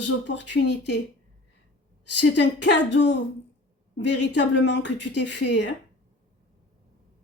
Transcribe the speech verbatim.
opportunités. C'est un cadeau véritablement que tu t'es fait. Hein?